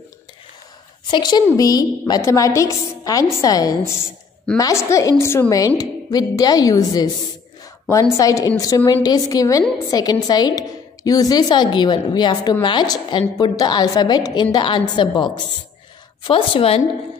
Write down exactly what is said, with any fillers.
Section B, Mathematics and Science. Match the instrument with their uses. One side instrument is given, second side uses are given. We have to match and put the alphabet in the answer box. First one,